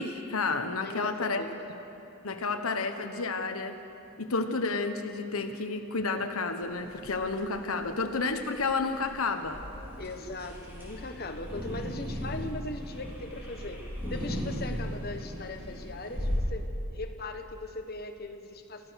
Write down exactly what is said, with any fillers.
tá naquela tarefa, naquela tarefa diária e torturante de ter que cuidar da casa, né? Porque ela nunca acaba. Torturante porque ela nunca acaba. Exato, nunca acaba. Quanto mais a gente faz, mais a gente vê que tem pra fazer. Depois que você acaba das tarefas diárias, você repara que você tem aqueles espacinhos